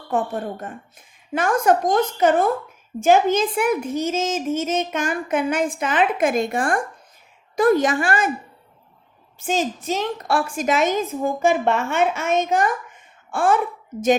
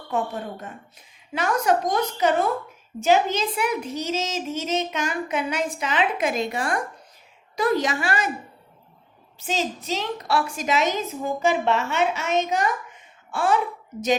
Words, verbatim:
Copper होगा। Now suppose करो जब ये सेल धीरे धीरे काम करना स्टार्ट करेगा तो यहाँ से जिंक ऑक्सीडाइज होकर बाहर आएगा और